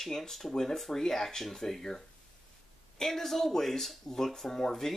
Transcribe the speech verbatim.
chance to win a free action figure. And as always, look for more videos